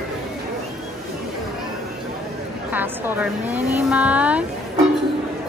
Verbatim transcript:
Pass holder mini mug.